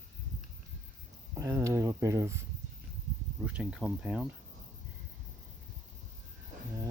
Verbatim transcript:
A little bit of rooting compound. Uh,